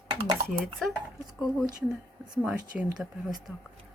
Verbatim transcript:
Ось яйце розколочене, змащуємо тепер ось так